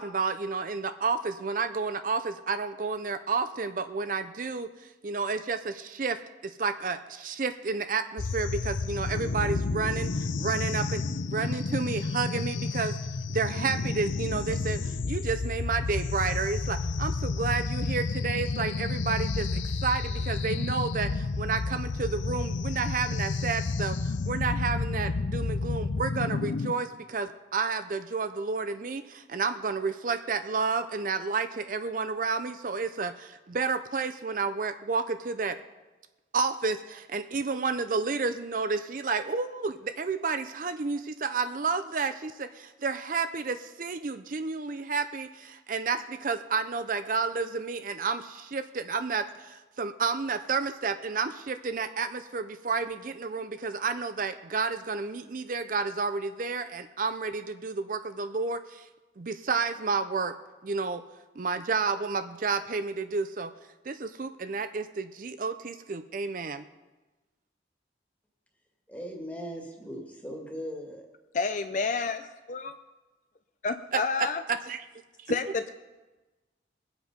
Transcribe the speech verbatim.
about, you know, in the office. When I go in the office, I don't go in there often, but when I do, you know, it's just a shift. It's like a shift in the atmosphere because, you know, everybody's running, running up and running to me, hugging me because they're happy to, you know, they said, you just made my day brighter. It's like, I'm so glad you're here today. It's like everybody's just excited because they know that when I come into the room, we're not having that sad stuff. We're not having that doom and gloom. We're going to rejoice because I have the joy of the Lord in me, and I'm going to reflect that love and that light to everyone around me. So it's a better place when I walk into that office. And even one of the leaders noticed, she like, ooh, everybody's hugging you. She said, I love that. She said, they're happy to see you, genuinely happy. And that's because I know that God lives in me and I'm shifted. I'm that, I'm that thermostat and I'm shifting that atmosphere before I even get in the room because I know that God is going to meet me there. God is already there and I'm ready to do the work of the Lord besides my work, you know, my job, what my job paid me to do. So this is Swoop, and that is the G O T Scoop. Amen. Amen, Swoop. So good. Amen, Swoop. Set the